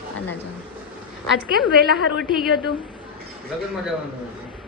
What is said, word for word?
આના જો આજ કેમ વેલા હાર ઉઠી ગયો તું લગનમાં જવાનું